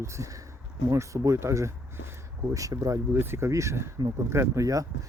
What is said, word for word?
Можеш з собою також когось ще брати, буде цікавіше, ну конкретно я